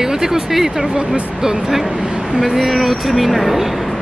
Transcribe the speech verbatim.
Eu vou ter que conseguir editar o vlog mais de ontem, mas ainda não o terminei.